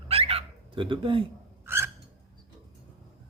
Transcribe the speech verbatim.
Tudo bem.